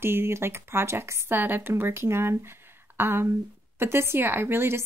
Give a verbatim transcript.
daily like projects that I've been working on. Um, but this year I really just